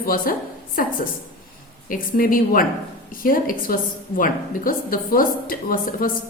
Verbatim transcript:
was a success. X may be one. Here x was one because the first was first